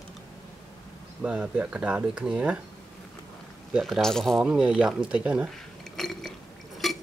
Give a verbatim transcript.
bà vẹt cả đá được nè vẹt cả đá có hóm nghe dặm tí nữa